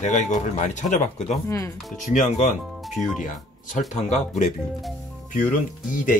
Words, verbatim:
내가 이거를 많이 찾아봤거든. 음. 중요한 건 비율이야. 설탕과 물의 비율. 비율은 이 대